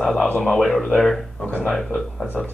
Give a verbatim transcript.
I was on my way over there okay. tonight, but that's up to